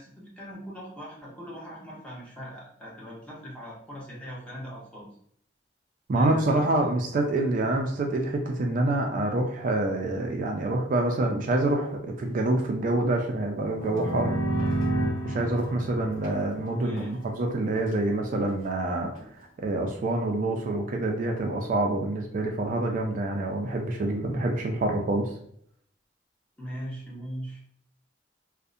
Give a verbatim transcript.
بس أنت بتتكلم كله بحر كله بحر أحمر، فمش فارقة، هتبقى بتلفلف على قرى سياحية وفنادق ألفاظ. ما انا بصراحه مستثقل، يعني انا مستثقل حته ان انا اروح، آه، يعني اروح بقى مثلا، مش عايز اروح في الجنوب في الجو ده عشان هيبقى الجو حر. مش عايز اروح مثلا آه، المدن امم المحافظات اللي هي زي مثلا آه، آه، اسوان والاقصر وكده، دي هتبقى صعبه بالنسبه لي، فرهضه جامده يعني، او ما بحبش ال- ما بحبش الحر خالص. ماشي ماشي.